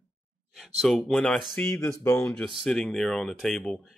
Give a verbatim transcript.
So when I see this bone just sitting there on the table,